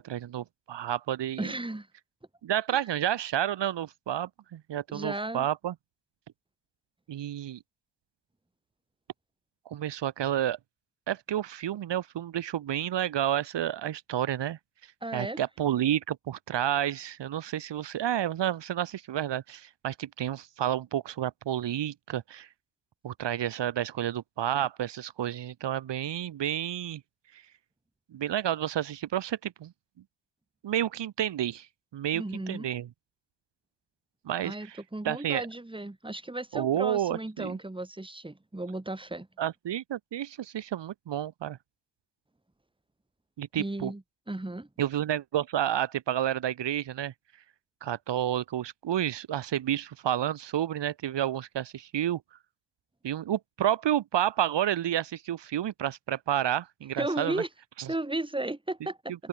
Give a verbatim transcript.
Atrás do novo Papa de. Já atrás não, já acharam, né? O novo Papa. Já tem o novo Já. Papa. E começou aquela. É porque o filme, né? O filme deixou bem legal essa a história, né? Ah, É, é? que a política por trás. Eu não sei se você. É, você você não assistiu, verdade. Mas tipo, tem um, fala um pouco sobre a política por trás dessa da escolha do Papa, essas coisas. Então é bem, bem, bem legal de você assistir pra você, tipo, meio que entender. Meio que Uhum. entender. Mas, Ai, eu tô com tá assim, é, vontade de ver. Acho que vai ser o oh, próximo, então, que eu vou assistir. Vou botar fé. assista, assista, assista, é muito bom, cara. E tipo, E. Aham. eu vi um negócio, a, a, tipo, a galera da igreja, né? Católica, os, os arcebispos falando sobre, né? Teve alguns que assistiu. E o o próprio Papa agora ele assistiu o filme pra se preparar. Eu Engraçado, né? vi, eu vi isso aí. Assistiu